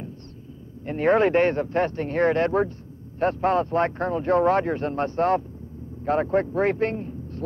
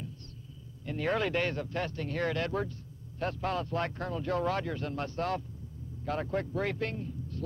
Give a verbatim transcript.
In the early days of testing here at Edwards, test pilots like Colonel Joe Rogers and myself got a quick briefing,